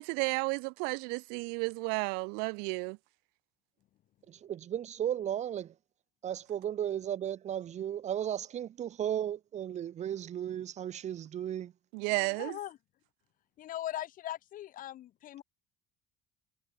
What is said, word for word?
Today, always a pleasure to see you as well. Love you. It's it's been so long. Like I've spoken to Elizabeth. Now you. I was asking to her only. Where's Louise? How she's doing? Yes. You know what? I should actually um pay more.